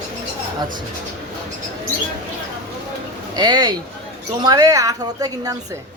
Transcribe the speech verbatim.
আচ্ছা এই তোমারে আঠারোতে কিনে আনছে